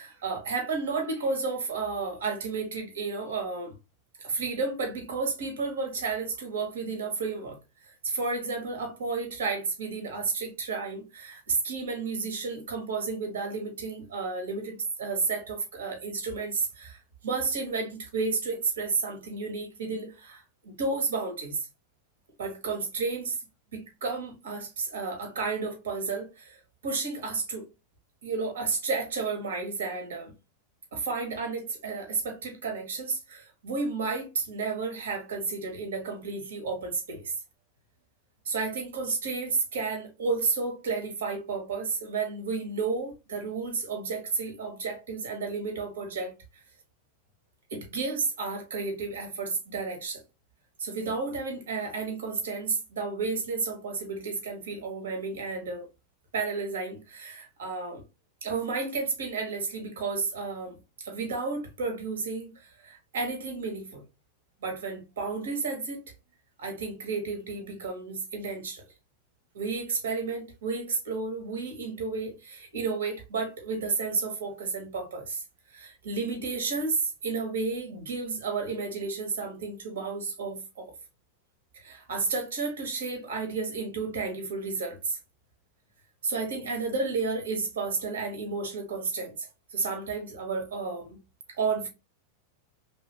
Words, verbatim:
uh, happened not because of uh, ultimated, you know, uh, freedom, but because people were challenged to work within a framework. For example, a poet writes within a strict rhyme scheme, and musician composing with a limiting, uh, limited uh, set of uh, instruments must invent ways to express something unique within those boundaries. But constraints become us uh, a kind of puzzle, pushing us to, you know, uh, stretch our minds and um, find unexpected connections we might never have considered in a completely open space. So I think constraints can also clarify purpose when we know the rules, objecti- objectives, and the limit of project. It gives our creative efforts direction. So without having uh, any constraints, the vastness of possibilities can feel overwhelming and uh, paralyzing. Um, our mind can spin endlessly because um, without producing anything meaningful. But when boundaries exist, I think creativity becomes intentional. We experiment, we explore, we innovate, innovate, but with a sense of focus and purpose. Limitations, in a way, gives our imagination something to bounce off of, a structure to shape ideas into tangible results. So I think another layer is personal and emotional constraints. So sometimes our um, own